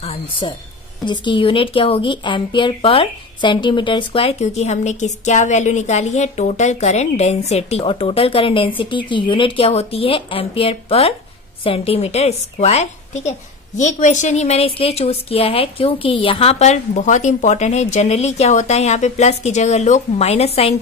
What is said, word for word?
Answer, जिसकी unit क्या होगी, एम्पियर पर सेंटीमीटर स्क्वायर, क्योंकि हमने किस क्या वैल्यू निकाली है, टोटल करंट डेंसिटी, और टोटल करंट डेंसिटी की यूनिट क्या होती है, एम्पियर पर सेंटीमीटर स्क्वायर। ठीक है, ये क्वेश्चन ही मैंने इसलिए चूज किया है क्योंकि यहाँ पर बहुत इंपॉर्टेंट है। जनरली क्या होता है, यहाँ पे प्लस की जगह लोग माइनस साइन